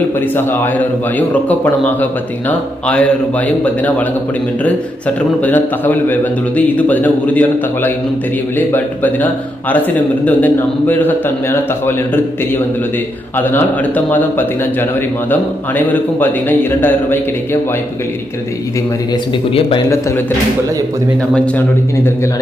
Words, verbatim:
பரிசாக ஆயிரம் ரூபாயும் ரொக்க பணமாக பார்த்தீங்கன்னா ஆயிரம் ரூபாயும் பார்த்தீங்கன்னா வழங்கப்படும் என்று சற்று முன் பார்த்தீங்கன்னா தகவல் வந்துள்ளது. இது பார்த்தீங்கன்னா உறுதியான தகவலாக இன்னும் தெரியவில்லை. பட் பார்த்தீங்கன்னா அரசிடமிருந்து வந்து நம்பகத்தன்மையான தகவல் என்று தெரிய வந்துள்ளது. அதனால் அடுத்த மாதம் பார்த்தீங்கன்னா ஜனவரி மாதம் அனைவருக்கும் பார்த்தீங்கன்னா இரண்டாயிரம் ரூபாய் கிடைக்க வாய்ப்புகள் இருக்கிறது. இதே மாதிரி ரேஷனுக்குரிய பயனுள்ள தகவலை தெரிந்து கொள்ள எப்போதுமே நம்ம சேனலோடு இணைந்திருங்கள்.